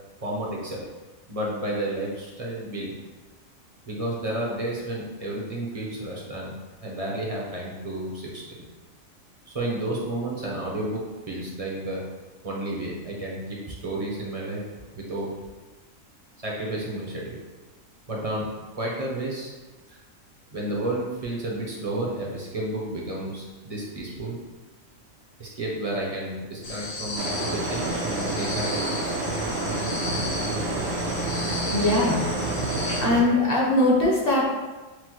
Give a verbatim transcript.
format itself, but by the lifestyle built. Because there are days when everything feels rushed and I barely have time to sit still. So in those moments, an audiobook feels like the only way I can keep stories in my life without sacrificing my schedule. But on quieter days, when the world feels a bit slower, a physical book becomes this peaceful escape where I can disconnect from everything and reconnect. Yeah, and I've noticed that